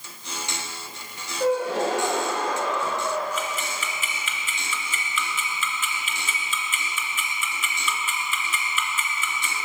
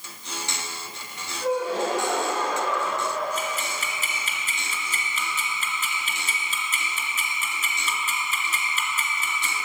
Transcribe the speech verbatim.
(no speech)